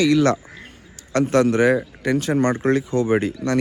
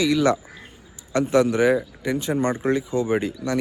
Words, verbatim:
ಇಲ್ಲ ಅಂತಂದರೆ ಟೆನ್ಷನ್ ಮಾಡ್ಕೊಳ್ಳಿಕ್ಕೆ ಹೋಗಬೇಡಿ. ನಾನು